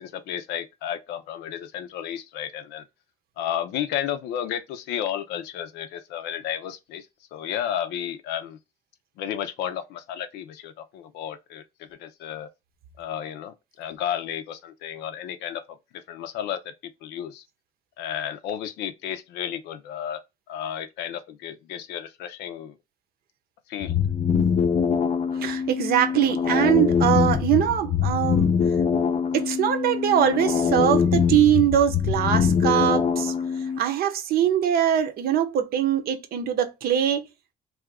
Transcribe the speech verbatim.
since the place I I come from, it is a Central East, right? And then uh, we kind of uh, get to see all cultures. It is a very diverse place. So yeah, we um very much fond of masala tea, which you're talking about. If, if it is uh, uh, you know uh, garlic or something, or any kind of uh, different masalas that people use, and obviously it tastes really good. Uh, uh, it kind of gi- gives you a refreshing feel. Exactly. And uh, you know um, it's not that they always serve the tea in those glass cups. I have seen they are, you know, putting it into the clay